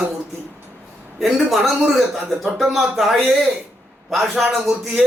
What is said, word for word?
மூர்த்தி என்று மனமுருக அந்த தொட்டம்மா தாயே பாஷாண மூர்த்தியே